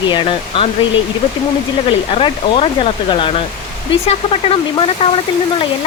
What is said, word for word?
ാണ് ആന്ധ്രയിലെ ഇരുപത്തിമൂന്ന് ജില്ലകളിൽ റെഡ് ഓറഞ്ച് അലർട്ടുകളാണ്. വിശാഖപട്ടണം വിമാനത്താവളത്തിൽ നിന്നുള്ള എല്ലാ